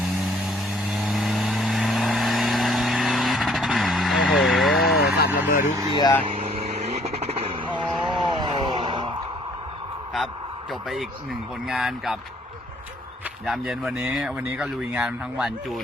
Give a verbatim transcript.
โอ้โหสับระเบิดทุกเกียร์โอ้ครับจบไปอีกหนึ่งผลงานกับยามเย็นวันนี้วันนี้ก็ลุยงานทั้งวันจูน